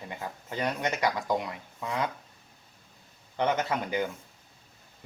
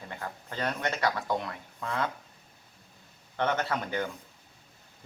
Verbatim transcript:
เห็นไหมครับเพราะฉะนั้นมันก็จะกลับมาตรงใหม่ปั๊บแล้วเราก็ทำเหมือนเดิม